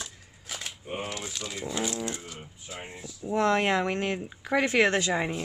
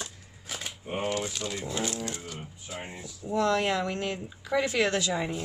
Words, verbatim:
Well, we still need quite a few of the shinies. Well, yeah, we need quite a few of the shinies.